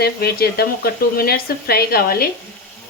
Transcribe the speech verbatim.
Wait చేద్దాం. ఒక two minutes fry కావాలి.